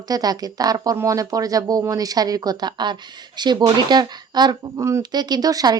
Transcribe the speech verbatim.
করতে থাকে। তারপর মনে পড়ে যায় বৌমনির শাড়ির কথা, আর সেই বডিটার আর তে কিন্তু শাড়ি